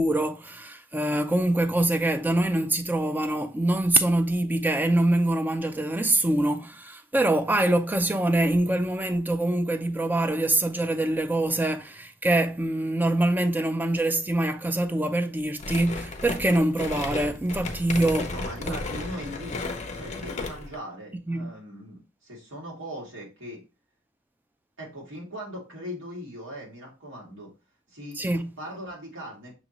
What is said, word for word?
eh, comunque cose che da noi non si trovano, non sono tipiche e non vengono mangiate da nessuno, però hai l'occasione in quel momento comunque di provare o di assaggiare delle cose che mh, normalmente non mangeresti mai a casa tua, per dirti, perché non provare? Infatti io... No, esatto, uno deve mangiare, ehm, se sono cose che, ecco, fin quando credo io, eh, mi raccomando, si Sì, parla di carne,